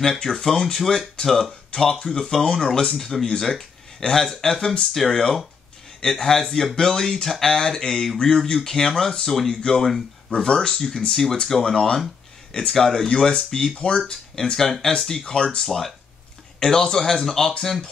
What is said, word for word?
Connect your phone to it to talk through the phone or listen to the music. It has F M stereo. It has the ability to add a rear view camera, so when you go in reverse you can see what's going on. It's got a U S B port and it's got an S D card slot. It also has an aux in port